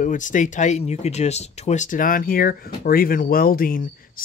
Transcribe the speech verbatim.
It would stay tight and you could just twist it on here, or even welding